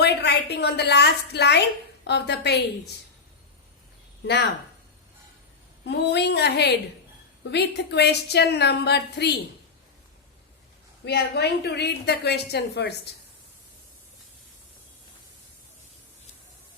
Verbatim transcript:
Avoid writing on the last line of the page. Now, moving ahead with question number three. We are going to read the question first.